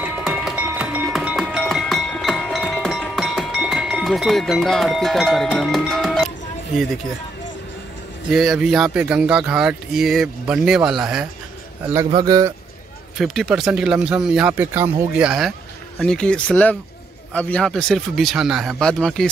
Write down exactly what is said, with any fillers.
दोस्तों ये गंगा आरती का कार्यक्रम, ये देखिए, ये अभी यहाँ पे गंगा घाट ये बनने वाला है। लगभग पचास परसेंट के लमसम यहाँ पे काम हो गया है, यानी कि स्लैब अब यहाँ पे सिर्फ बिछाना है, बाद बाकी